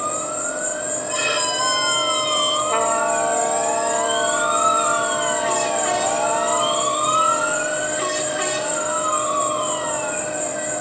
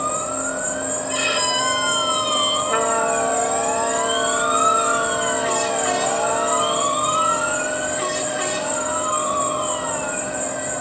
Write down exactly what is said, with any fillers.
(no speech)